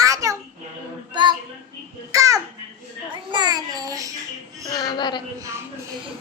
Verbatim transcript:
Ada bakam. Nane. Ah, bare.